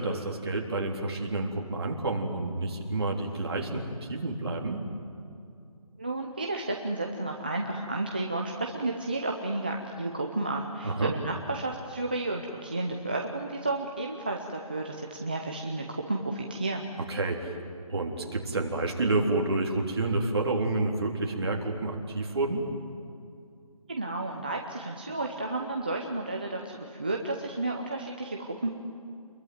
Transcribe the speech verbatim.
dass das Geld bei den verschiedenen Gruppen ankommt und nicht immer die gleichen Motiven bleiben? Nun, viele Städten setzen auf einfache Anträge und sprechen gezielt auch weniger aktive Gruppen an. So Aha. eine Nachbarschaftsjury und rotierende Förderung, die sorgen ebenfalls dafür, dass jetzt mehr verschiedene Gruppen profitieren. Okay. Und gibt es denn Beispiele, wo durch rotierende Förderungen wirklich mehr Gruppen aktiv wurden? Genau, und Leipzig und Zürich, da haben dann solche Modelle dazu geführt, dass sich mehr unterschiedliche Gruppen